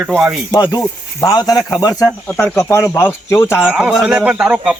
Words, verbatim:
આવી બધું ભાવ તને ખબર છે અત્યારે કપાનો ભાવ કેવો ચાલે ખબર છે પણ તારો કપા